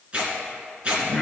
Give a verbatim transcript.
(no speech)